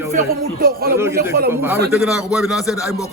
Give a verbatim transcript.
feexu mu toog xoolal mu ne xoolal mu. dëgg naa ko booy bi naa seet ay mbokk